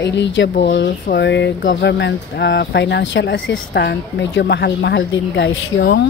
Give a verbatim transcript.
eligible for government uh, financial assistance. Medyo mahal-mahal din guys yung